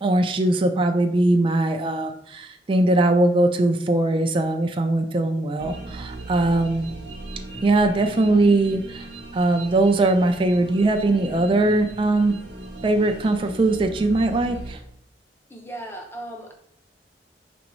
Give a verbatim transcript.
Orange juice will probably be my um, thing that I will go to for is um, if I'm feeling well. Um, yeah, definitely. Um, those are my favorite. Do you have any other um, favorite comfort foods that you might like?